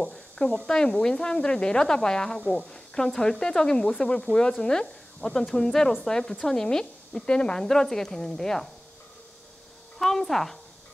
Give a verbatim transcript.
그 법당에 모인 사람들을 내려다봐야 하고 그런 절대적인 모습을 보여주는 어떤 존재로서의 부처님이 이때는 만들어지게 되는데요. 화엄사,